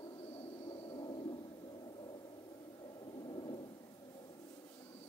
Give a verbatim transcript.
(no speech)